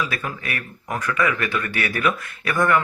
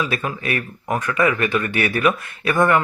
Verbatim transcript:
দেখুন এই অংশটা এর ভেতরে দিয়ে দিল। এভাবে